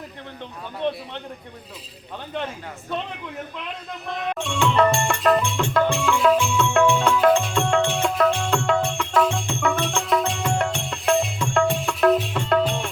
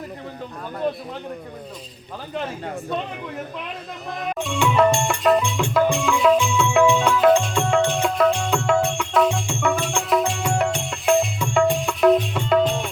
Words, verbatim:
இருக்க வேண்டும், சந்தோஷமாக இருக்க வேண்டும். அலங்காரி சோழ கோயில் பாடுதம்மா.